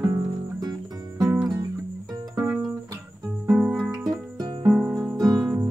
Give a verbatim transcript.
(no speech)